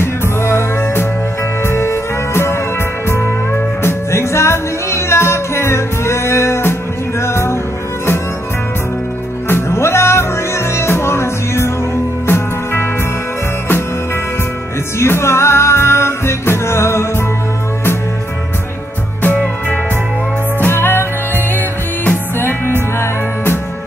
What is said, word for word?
Things I need I can't get enough, and what I really want is you. It's you I'm thinking of.